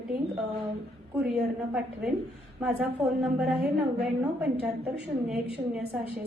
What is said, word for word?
कुरिअरनं पाठवेन। माझा phone number आहे नव्याण्णव पंच्याहत्तर शून्य एक शून्य सहाशे